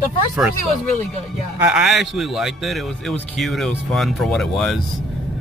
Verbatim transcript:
The first, first movie was really good, yeah. I, I actually liked it. It was it was cute. It was fun for what it was.